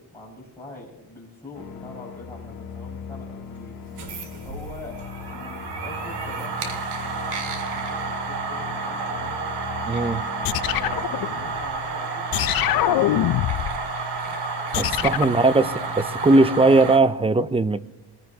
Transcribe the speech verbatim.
ما عندوش وعي بالذوق بتاع العربيات عامة، سواء مستعمل أو جديد. هو استحمل معاه، بس بس كل شوية بقى هيروح للميك